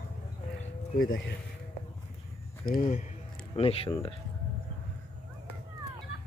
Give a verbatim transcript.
ওই দেখেন, হুম অনেক সুন্দর।